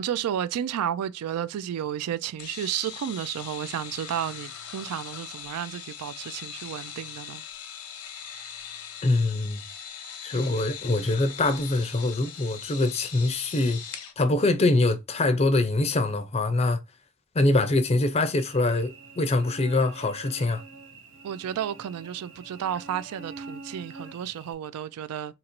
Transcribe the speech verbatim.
就是我经常会觉得自己有一些情绪失控的时候，我想知道你通常都是怎么让自己保持情绪稳定的呢？嗯，其实我我觉得大部分时候，如果这个情绪它不会对你有太多的影响的话，那那你把这个情绪发泄出来，未尝不是一个好事情啊。我觉得我可能就是不知道发泄的途径，很多时候我都觉得